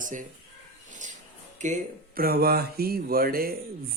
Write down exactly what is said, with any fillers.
છે કે પ્રવાહી વડે